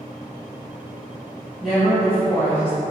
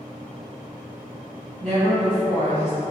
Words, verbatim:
Never before has